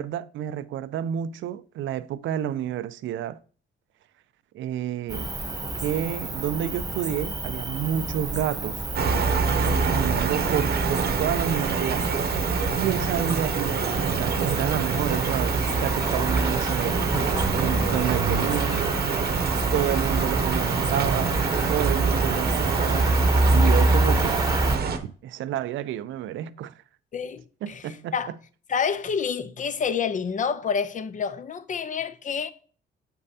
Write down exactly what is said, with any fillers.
recuerda- me recuerda mucho la época de la universidad, eh, que donde yo estudié había muchos gatos caminando por, por toda la universidad. ¿Quién sabía que los gatos eran la mejor entrada? Los gatos estadounidenses en donde quería, todo el mundo los alimentaba, todo el mundo los cuidaba. Y yo como que esa es la vida que yo me merezco. Sí. Sa- ¿Sabés qué, lin- qué sería lindo? Por ejemplo, no tener que